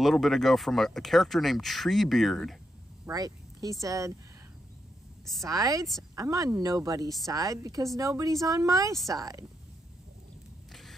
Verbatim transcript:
a little bit ago from a, a character named Treebeard. Right. He said, sides? I'm on nobody's side because nobody's on my side.